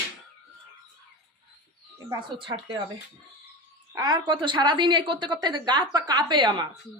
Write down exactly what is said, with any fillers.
বাসও ছাড়তে হবে। আর কত সারাদিন এই করতে করতে গা হাত পা কাঁপে আমার।